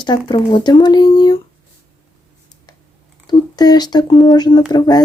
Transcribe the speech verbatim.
Так проводимо лінію. Тут теж так можна провести.